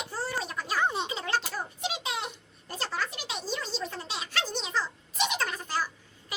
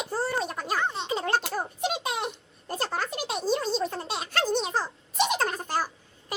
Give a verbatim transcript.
구로 이겼거든요. 네. 근데 놀랍게도 십일 대 몇이었더라? 십일 대 이로 이기고 있었는데 한 이닝에서 칠 실점을 하셨어요.